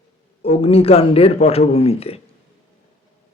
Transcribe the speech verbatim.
অগ্নিকাণ্ডের পটভূমিতে।